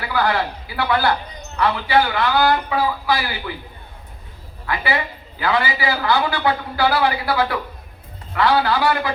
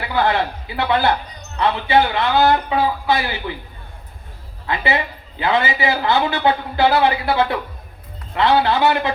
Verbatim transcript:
మహారాజు కింద మళ్ళా ఆ ముత్యాలు రామార్పణ అయిపోయింది. అంటే ఎవరైతే రాముడిని పట్టుకుంటాడో వాడి కింద పట్టు రామనామాన్ని